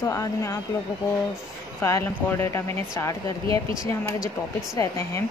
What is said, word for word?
तो आज मैं आप लोगों को फाइलम कोड डाटा मैंने स्टार्ट कर दिया है। पिछले हमारे जो टॉपिक्स रहते हैं